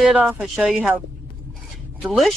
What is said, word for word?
it off and show you how delicious